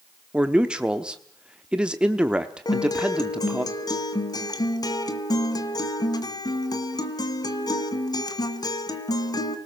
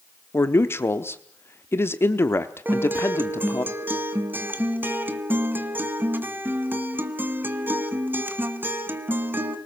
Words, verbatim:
or neutrals, it is indirect and dependent upon